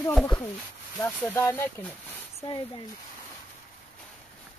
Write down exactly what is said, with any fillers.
دوام بخیر. دست در نکنه. سر در نکنه.